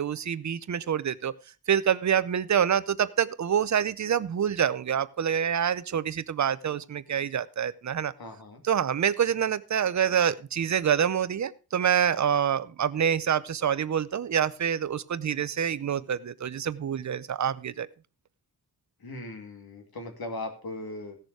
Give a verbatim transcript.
उसी बीच में छोड़ देते हो। फिर कभी आप मिलते हो ना तो तब तक वो सारी चीज़ें आप भूल जाओगे। आपको लगेगा यार छोटी-सी तो बात है उसमें क्या ही जाता है इतना, है ना? हाँ, हाँ। तो हाँ, मेरे को जितना लगता है अगर चीज़ें गरम हो रही है तो मैं अ, अपने हिसाब से सॉरी बोलता हूँ या फिर उसको धीरे से इग्नोर कर देता हूँ, जैसे भूल जाए सा आगे जाके। हुँ, तो मतलब आप